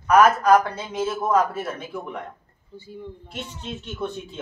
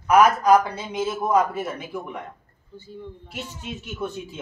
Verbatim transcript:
आज आपने मेरे को आपके घर में क्यों बुलाया? खुशी में बुलाया। किस चीज की खुशी थी